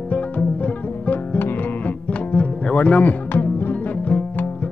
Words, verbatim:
Ai wannan mu